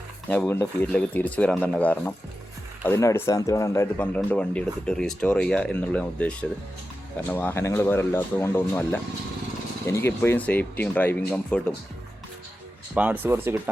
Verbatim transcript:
ഞാൻ വീണ്ടും ഫീൽഡിലേക്ക് തിരിച്ചു വരാൻ തന്നെ കാരണം. അതിൻ്റെ അടിസ്ഥാനത്തിലാണ് രണ്ടായിരത്തി പന്ത്രണ്ട് വണ്ടി എടുത്തിട്ട് റീസ്റ്റോർ ചെയ്യുക എന്നുള്ളതാണ് ഉദ്ദേശിച്ചത്. കാരണം വാഹനങ്ങൾ വേറെ ഇല്ലാത്തത് കൊണ്ടൊന്നുമല്ല, എനിക്കിപ്പോഴും സേഫ്റ്റിയും ഡ്രൈവിംഗ് കംഫർട്ടും പാർട്സ് കുറച്ച് കിട്ടാൻ